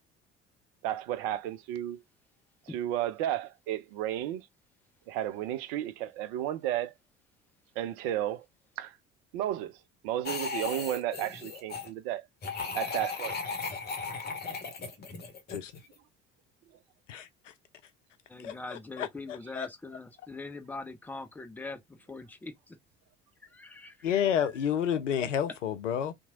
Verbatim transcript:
That's what happened to to uh, Death. It rained. It had a winning streak. It kept everyone dead until Moses. Moses was the only one that actually came from the dead at that point. Thank God J P was asking us, did anybody conquer death before Jesus? Yeah, you would have been helpful, bro.